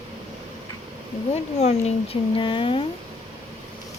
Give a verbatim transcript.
Good morning, Juna.